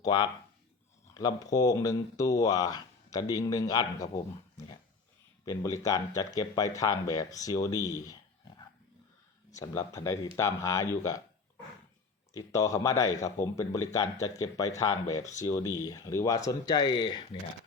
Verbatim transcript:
กวักลำโพงหนึ่งตัวกระดิ่งหนึ่งอันครับผมเนี่ยเป็นบริการจัดเก็บปลายทางแบบ ซี โอ ดี สำหรับท่านใดที่ตามหาอยู่กับติดต่อเข้ามาได้ครับผมเป็นบริการจัดเก็บปลายทางแบบ ซี โอ ดี หรือว่าสนใจเนี่ย